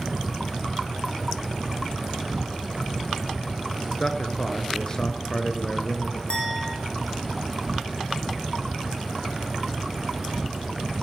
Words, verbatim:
Duck and claws are the soft parted wagon.